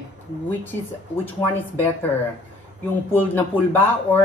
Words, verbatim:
which is which one is better? Yung pulled na pull ba or